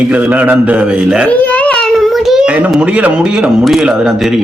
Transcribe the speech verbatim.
நினைக்கிறதுலாம் இடம் தேவையில்லை. என்ன முடியல முடியல முடியல அது நான் தெரியும்.